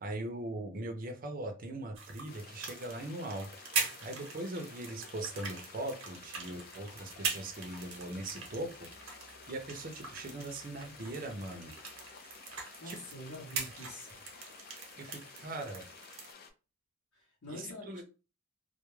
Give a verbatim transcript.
Aí o meu guia falou, ó, tem uma trilha que chega lá no alto. Aí depois eu vi eles postando foto de outras pessoas que ele levou nesse topo, e a pessoa, tipo, chegando assim na beira, mano. Nossa, tipo, eu já vi isso. Eu fico, cara... Não esse tu...